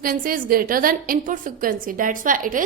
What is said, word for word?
frequency is greater than input frequency. That's why it is